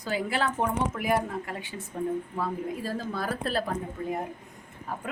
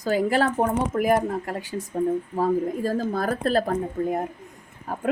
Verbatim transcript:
So எங்கெல்லாம் போனோமோ பிள்ளையார் நான் collections பண்ண வாங்கிடுவேன். இது வந்து மரத்தில் பண்ண பிள்ளையார். அப்புறம்